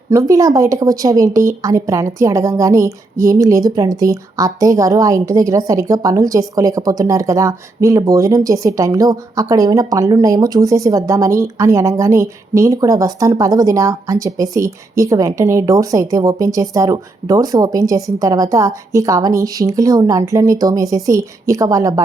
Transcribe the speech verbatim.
నువ్విలా బయటకు వచ్చావేంటి అని ప్రణతి అడగంగానే, ఏమీ లేదు ప్రణతి, అత్తయ్య గారు ఆ ఇంటి దగ్గర సరిగ్గా పనులు చేసుకోలేకపోతున్నారు కదా, వీళ్ళు భోజనం చేసే టైంలో అక్కడ ఏమైనా పనులున్నాయేమో చూసేసి వద్దామని అని అనగానే, నేను కూడా వస్తాను పదవదినా అని చెప్పేసి ఇక వెంటనే డోర్స్ అయితే ఓపెన్ చేస్తారు. డోర్స్ ఓపెన్ చేసిన తర్వాత ఇక అవని షింకులో ఉన్న అంట్లన్నీ తోమేసేసి ఇక వాళ్ళ